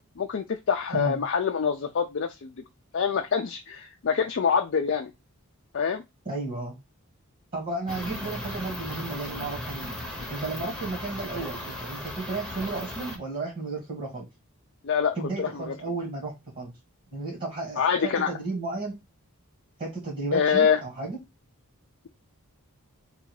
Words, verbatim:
ممكن تفتح آه، محل منظفات بنفس الديكور، فاهم؟ ما كانش ما كانش معبر يعني، فاهم؟ ايوه. طب انا جيت بالي حاجه برضه مهمه لازم اعرفها منك. انت لما رحت المكان ده الاول انت كنت رايح خبره اصلا ولا رايح من غير خبره خالص؟ لا لا، في كنت بدايتك رايح من خالص غير. اول ما رحت خالص من غير طب ح- عادي خدت كان ع- تدريب معين؟ خدت تدريبات فيه آه او حاجه؟